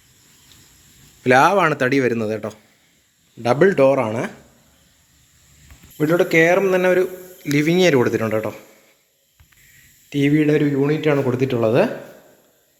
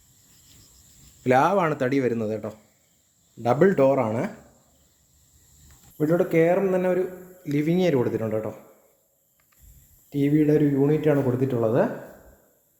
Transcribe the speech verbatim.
പ്ലാവാണ് തടി വരുന്നത് കേട്ടോ. ഡബിൾ ഡോറാണ്. വീട്ടിലോട്ട് കയറുമ്പോൾ തന്നെ ഒരു ലിവിങ് ഏരിയ കൊടുത്തിട്ടുണ്ട് കേട്ടോ. ടി വിയുടെ ഒരു യൂണിറ്റാണ് കൊടുത്തിട്ടുള്ളത്.